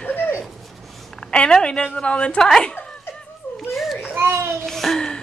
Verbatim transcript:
Look at it. I know, he does it all the time. It's hilarious.